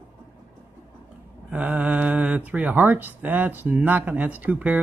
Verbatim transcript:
Uh, three of hearts. That's not gonna. That's two pairs.